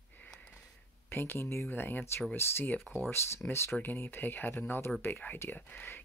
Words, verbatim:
Pinky knew the answer was C, of course. Mister Guinea Pig had another big idea.